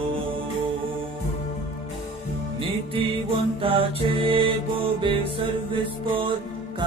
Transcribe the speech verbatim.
Nitiwanta che bobe service pod